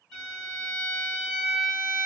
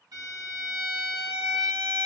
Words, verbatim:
(no speech)